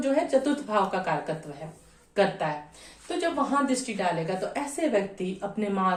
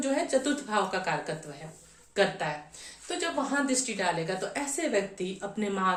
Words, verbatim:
जो है चतुर्थ भाव का कारकत्व है करता है। तो जब वहां दृष्टि डालेगा तो ऐसे व्यक्ति अपने मार्ग